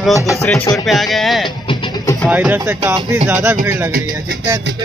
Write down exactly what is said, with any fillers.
लोग दूसरे छोर पे आ गए हैं और इधर से काफी ज्यादा भीड़ लग रही है। जितना